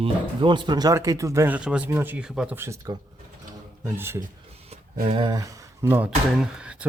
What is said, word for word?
Wyłącz sprężarkę i tu węża trzeba zwinąć i chyba to wszystko na dzisiaj. E, no tutaj co